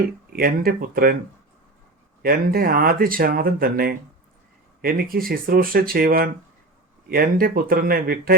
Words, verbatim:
എൻ്റെ പുത്രൻ, എൻ്റെ ആദിജാതൻ തന്നെ. എനിക്ക് ശുശ്രൂഷ ചെയ്യുവാൻ എൻ്റെ പുത്രനെ വിട്ട